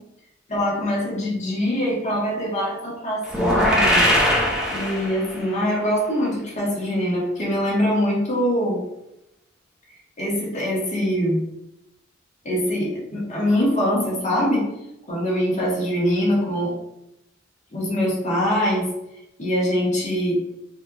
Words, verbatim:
Ela começa de dia e tal, vai ter várias atrações. E assim, ah, eu gosto muito de festa junina, porque me lembra muito esse, esse, esse, a minha infância, sabe? Quando eu ia em festa junina com os meus pais e a gente